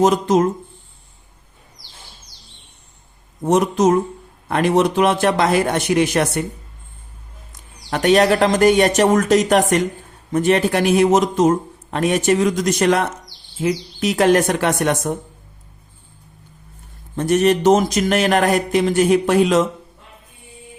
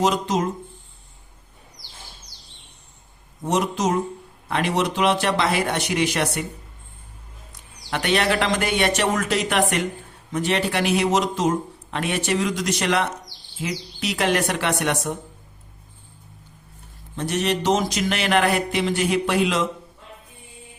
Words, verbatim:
वर्तुळ वर्तुळ आणि वर्तुळाच्या बाहेर अशी रेषा असेल. आता या गटामध्ये याच्या उलट इथं असेल, म्हणजे या ठिकाणी हे वर्तुळ आणि याच्या विरुद्ध दिशेला हे टी काढल्यासारखं असेल असं. म्हणजे जे दोन चिन्ह येणार आहेत ते म्हणजे हे पहिलं